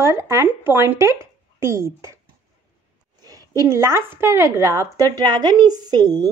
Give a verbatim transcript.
and pointed teeth. In last paragraph, the dragon is saying